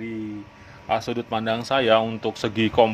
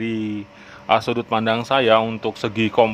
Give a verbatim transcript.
Di uh, sudut pandang saya untuk segi kom